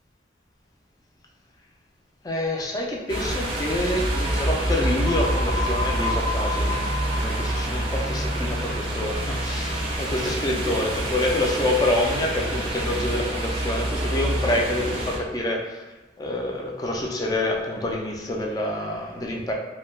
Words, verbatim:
Eh, sai che penso che inizierò per ridurre la formazione di usa caso nelle prossime qualche settimana per questo, con questo scrittore, perché ho letto la sua opera Omnia, che è appunto tecnologia della fondazione, questo qui è un prequel che fa capire eh, cosa succede appunto all'inizio della- dell'impero.